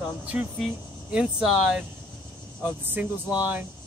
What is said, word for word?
I'm two feet inside of the singles line.